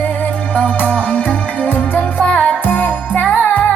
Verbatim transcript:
เป่าหอมทั้งคืนจนฟ้าแจ้งจ้า